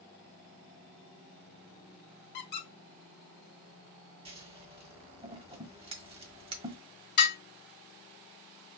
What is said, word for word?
(no speech)